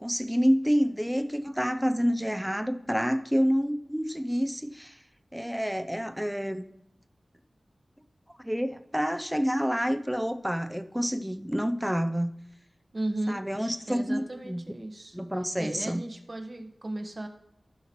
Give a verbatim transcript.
conseguindo entender que que eu estava fazendo de errado pra que eu não conseguisse, eh eh eh correr pra chegar lá e falar: "Opa, eu consegui, não estava", Uhum. sabe, aonde que É foi exatamente isso. no E aí a processo. gente pode começar